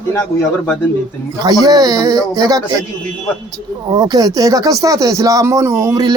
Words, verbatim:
Dinaa guyyaa barbaadan deettanii. Hayyee eega. Okay eega akkas taate silaa ammoo umrii